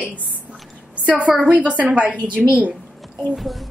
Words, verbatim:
Se eu for ruim, você não vai rir de mim? Eu vou.